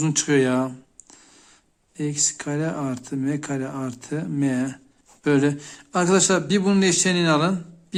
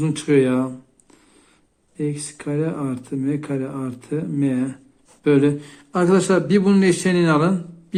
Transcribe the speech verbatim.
uzun çıkıyor ya. Eksi kare artı m kare artı m. Böyle. Arkadaşlar bir bunun eşleniğini alın.